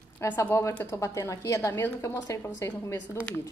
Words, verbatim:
Essa abóbora que eu tô batendo aqui é da mesma que eu mostrei pra vocês no começo do vídeo.